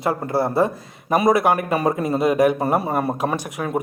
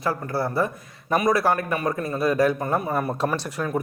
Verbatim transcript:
Install பண்ணுறதா இருந்தால் நம்மளுடைய கான்டாக்ட் நம்பருக்கு நீங்கள் வந்து டயல் பண்ணலாம். நம்ம கமெண்ட் செக்ஷன்லையும்